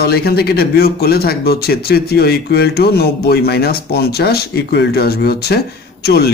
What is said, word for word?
তাহলে এখান থেকে এটা বিয়োগ করলে থাকবে হচ্ছে তৃতীয় ইকুয়াল টু নব্বই মাইনাস পঞ্চাশ ইকুয়াল টু আসবে হচ্ছে চল্লিশ।